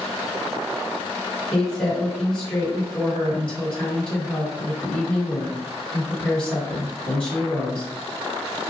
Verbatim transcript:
Kate sat looking straight before her until time to help with the evening work and prepare supper. Then she arose.